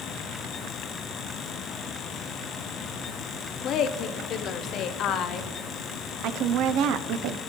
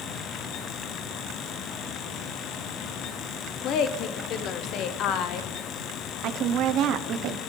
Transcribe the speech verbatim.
Play, King Fiddler, say I. I can wear that with a